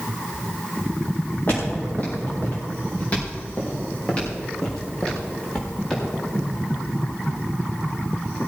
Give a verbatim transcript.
(no speech)